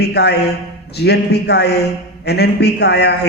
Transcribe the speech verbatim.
काय आहे, जीएनपी काय आहे, एनएनपी काय आहे,